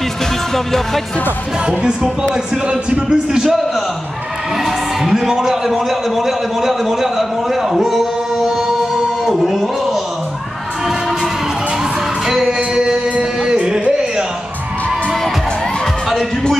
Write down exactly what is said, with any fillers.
Piste du Sud en vidéo après, c'est parti. Bon, qu'est-ce qu'on parle d'accélérer un petit peu plus les jeunes? Les mains en l'air, les mains en l'air, les mains en l'air, les mains en l'air, les mains en l'air, les mains en l'air. Wow, wow. Et, et, et. Allez, du bruit.